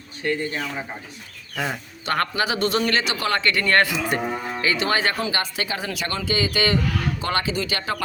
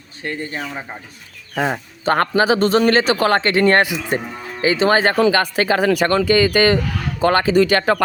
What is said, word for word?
সেই দেখে আমরা কাটছি। হ্যাঁ, তো আপনারা দুজন মিলে তো কলা কেটে নিয়ে আসছেন, এই তোমায় যখন গাছ থেকে কাটছেন সেখন কি এতে কলা কি দুইটা একটা